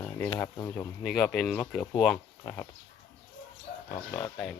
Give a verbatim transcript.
นี่นะครับท่านผู้ชมนี่ก็เป็นมะเขือพวงนะครับออกดอกแต่ง